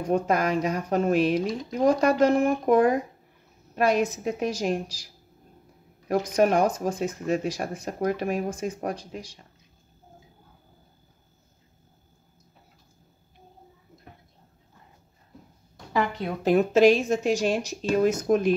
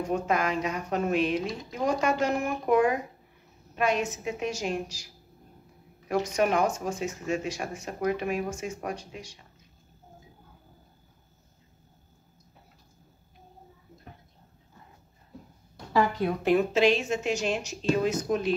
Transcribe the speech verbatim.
Vou estar engarrafando ele e vou estar dando uma cor para esse detergente. É opcional, se vocês quiserem deixar dessa cor, também vocês podem deixar. Aqui eu tenho três detergentes e eu escolhi